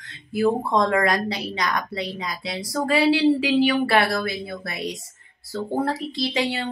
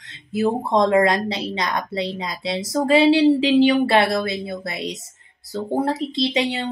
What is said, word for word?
yung colorant na ina-apply natin. So, ganun din yung gagawin nyo guys. So, kung nakikita nyo